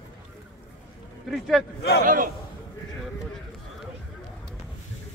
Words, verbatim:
Три, четири.